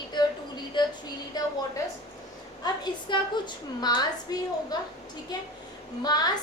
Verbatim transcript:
Litre, two litre, three litre waters. अब इसका कुछ मास भी होगा, ठीक है। मास